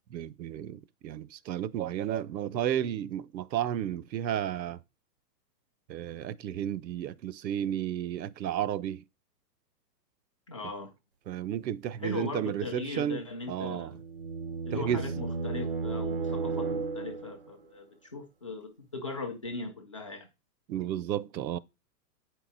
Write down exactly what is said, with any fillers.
ب... ب... يعني بستايلات معينة، بطايل مطاعم فيها آه، أكل هندي، أكل صيني، أكل عربي. اه، فممكن تحجز حلو أنت من برضو التغيير الريسبشن. ده، ان انت اه بتروح حاجات تحجز. مختلفة وثقافات مختلفة، فبتشوف، بتجرب الدنيا كلها يعني. بالظبط اه.